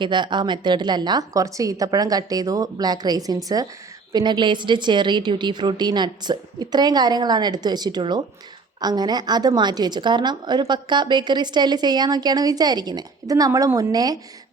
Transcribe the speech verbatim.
ഇത് ആ മെത്തേഡിലല്ല. കുറച്ച് ഈത്തപ്പഴം കട്ട് ചെയ്തു, ബ്ലാക്ക് റൈസിൻസ്, പിന്നെ ഗ്ലേസ്ഡ് ചെറി, ട്യൂട്ടി ഫ്രൂട്ടി, നട്ട്സ്, ഇത്രയും കാര്യങ്ങളാണ് എടുത്തു വെച്ചിട്ടുള്ളൂ. അങ്ങനെ അത് മാറ്റി വെച്ചു. കാരണം ഒരു പക്ക ബേക്കറി സ്റ്റൈലിൽ ചെയ്യാമെന്നൊക്കെയാണ് വിചാരിക്കുന്നത്. ഇത് നമ്മൾ മുന്നേ